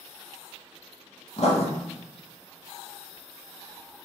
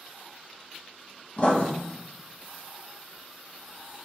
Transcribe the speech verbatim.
(no speech)